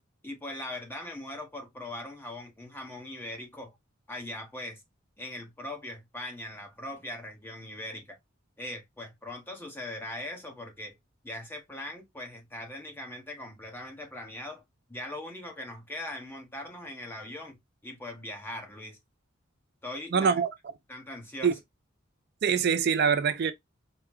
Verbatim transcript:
Y pues la verdad me muero por probar un jabón, un jamón ibérico allá pues en el propio España, en la propia región ibérica. Eh, pues pronto sucederá eso porque ya ese plan pues está técnicamente completamente planeado. Ya lo único que nos queda es montarnos en el avión y pues viajar, Luis. Estoy No, no. bastante ansioso. Sí, sí, sí, sí, la verdad que